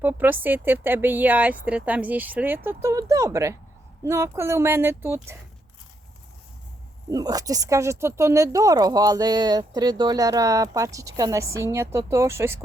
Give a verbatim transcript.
попросити, в тебе є айстри, там зійшли, то, то добре. Ну, а коли у мене тут, хтось скаже, то то недорого, але три доляра пачечка насіння, то то щось